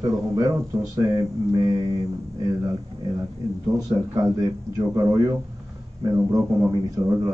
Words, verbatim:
de los bomberos. Entonces me, el, el, el entonces alcalde Joe Carollo me nombró como administrador de la